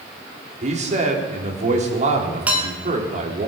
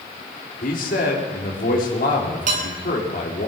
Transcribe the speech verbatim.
He said in a voice loud enough to be heard by